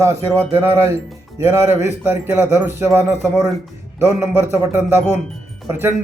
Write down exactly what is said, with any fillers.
आशीर्वाद देणार आहे. येणाऱ्या वीस तारखेला धनुष्यबाण समोरील दोन नंबरचं बटन दाबून प्रचंड